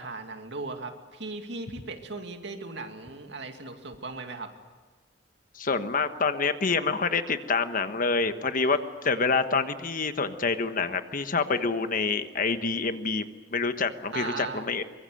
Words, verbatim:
หาหนังดูครับพี่พี่พี่เป็ดช่วงนี้ได้ดูหนังอะไรสนุกสนุกบ้างไหมครับส่วนมากตอนนี้พี่ยังไม่ค่อยได้ติดตามหนังเลยพอดีว่าแต่เวลาตอนที่พี่สนใจดูหนังอ่ะพี่ชอบไปดูใน ไอ ดี เอ็ม บี ไม่รู้จักน้องพี่รู้จักหรือไม่